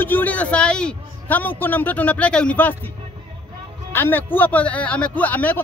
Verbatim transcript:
Ujiulize saa hii kama uko na mtoto unapeleka university. Amekuwa amekuwa amewekwa